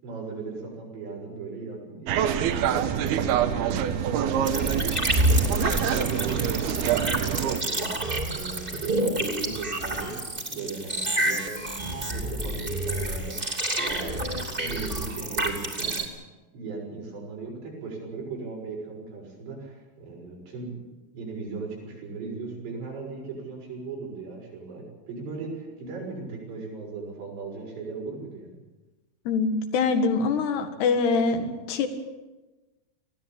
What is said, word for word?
malzemeleri satan bir yerde böyle yardım. Most big clouds, the big clouds also. Yiyen insanlar yok. Tek başına böyle kocaman bir ekranın karşısında e, tüm yeni vizyona çıkmış filmleri izliyorsun. Benim herhalde ilk yapacağım şey bu olurdu ya şey olarak. Peki böyle gider miydin teknoloji mağazalarına falan alacağın şeyler olur muydu yani? Hmm, Giderdim ama eee, çip